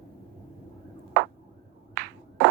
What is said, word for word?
(no speech)